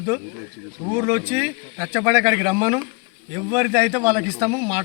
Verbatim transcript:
ఊర్లో వచ్చి రచ్చబడే కాడికి రమ్మను, ఎవరిది అయితే వాళ్ళకి ఇస్తాము.